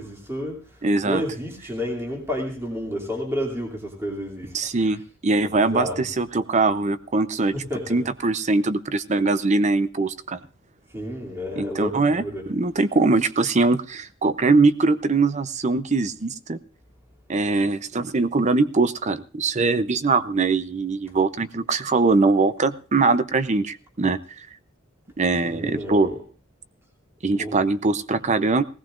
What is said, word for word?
Isso Exato. Não existe, né, em nenhum país do mundo, é só no Brasil que essas coisas existem. Sim, e aí vai Exato. abastecer o teu carro, ver quanto é, tipo, trinta por cento do preço da gasolina é imposto, cara. Sim, é Então é, loucura. não tem como, tipo assim, é um, qualquer microtransação que exista é, está sendo cobrado imposto, cara. Isso é bizarro, né? E, e volta naquilo que você falou, não volta nada pra gente, né? É, Sim, é. pô, a gente paga O- imposto pra caramba,